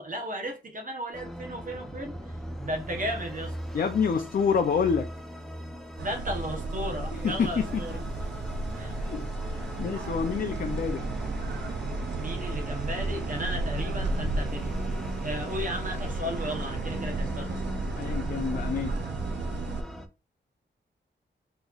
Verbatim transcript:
لا وعرفت كمان هو لعب فين وفين وفين. ده انت جامد يا اسطى يا ابني، اسطوره بقول لك. ده انت اللي اسطوره. يلا اسطوره. ماشي، هو مين اللي كان بادئ؟ مين اللي كان بادئ؟ كان انا تقريبا، فانت هتبدا. قول يا عم اخر سؤال ويلا انا كده كده كسبت. ايوه كان بقى ماشي.